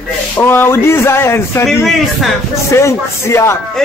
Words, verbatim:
Oh, we desire and Saint Sia.